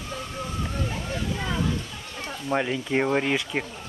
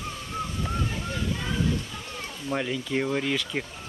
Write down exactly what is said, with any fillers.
Маленькие воришки.